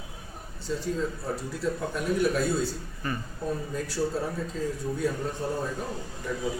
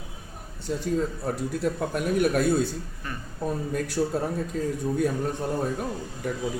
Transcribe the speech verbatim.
ਅੱਛਾ ਜੀ, ਡਿਊਟੀ ਤੇ ਆਪਾਂ ਪਹਿਲਾਂ ਵੀ ਲਗਾਈ ਹੋਈ ਸੀ। ਹੁਣ ਮੇਕ ਸ਼ੋਰ ਕਰਾਂਗੇ ਕਿ ਜੋ ਵੀ ਐਂਬੂਲੈਂਸ ਵਾਲਾ ਹੋਏਗਾ ਉਹ ਡੈਡ ਬੋਡੀ